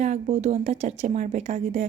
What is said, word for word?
ಆಗ್ಬೋದು ಅಂತ ಚರ್ಚೆ ಮಾಡಬೇಕಾಗಿದೆ.